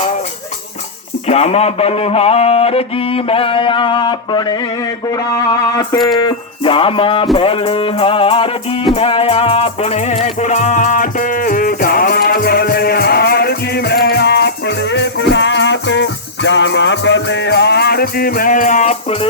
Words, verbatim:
ਜਮਾ ਬਲਿਹਾਰ ਜੀ ਮੈਂ ਆਪਣੇ ਗੁਰਾਂ ਤੇ, ਜਮਾ ਬਲਿਹਾਰ ਜੀ ਮੈਂ ਆਪਣੇ ਗੁਰਾਂ ਤੇ, ਜਮਾ ਬਲਿਹਾਰ ਜੀ ਮੈਂ ਆਪਣੇ ਗੁਰਾਂ ਤੋਂ, ਜਮਾ ਬਲਿਹਾਰ ਜੀ ਮੈਂ ਆਪਣੇ